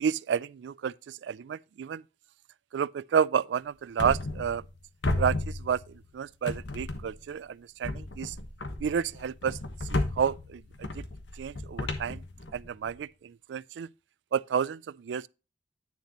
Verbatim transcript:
each adding new cultures element. Even Cleopatra, wa- one of the last uh, branches, was influenced by the Greek culture. Understanding these periods help us see how E- Egypt changed over time and remained influential for thousands of years